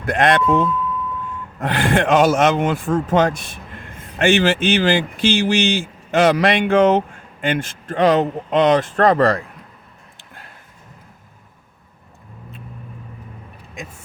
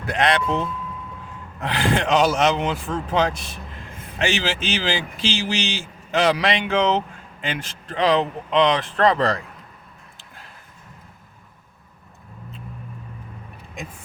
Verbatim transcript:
the apple, all the other ones, fruit punch, even even kiwi, uh, mango, and uh, uh, strawberry. It's